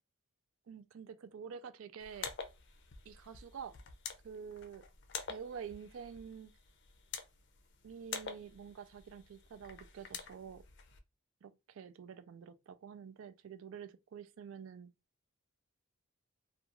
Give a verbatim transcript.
음 근데 그 노래가 되게 이 가수가 그 배우의 인생이 뭔가 자기랑 비슷하다고 느껴져서 그렇게 노래를 만들었다고 하는데 되게 노래를 듣고 있으면은